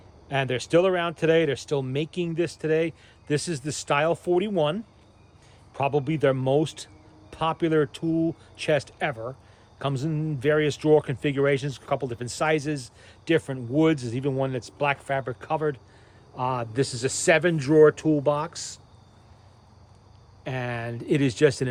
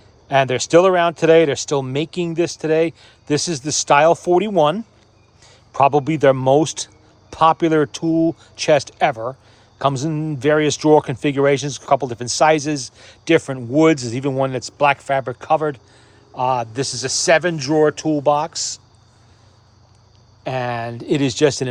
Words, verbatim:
And they're still around today. They're still making this today. This is the Style forty-one, probably their most popular tool chest ever. Comes in various drawer configurations, a couple different sizes, different woods. There's even one that's black fabric covered. Uh, this is a seven drawer toolbox. And it is just an